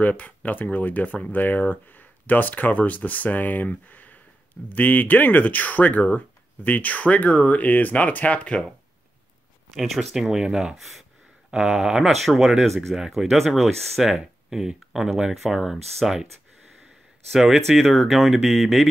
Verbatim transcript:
grip, nothing really different there. Dust cover's the same. The getting to the trigger, the trigger is not a Tapco, interestingly enough. Uh, I'm not sure what it is exactly. It doesn't really say on Atlantic Firearms site. So it's either going to be maybe